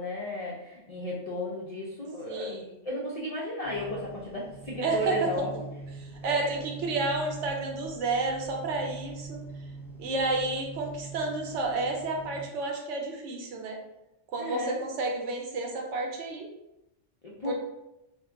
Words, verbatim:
Né, em retorno disso, Sim. eu não consigo imaginar eu com essa quantidade de seguidores, não. É, tem que criar um Instagram do zero só pra isso. E aí conquistando só. Essa é a parte que eu acho que é difícil, né? Quando você É, consegue vencer essa parte aí. por,